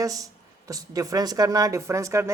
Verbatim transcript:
difference करना, difference करने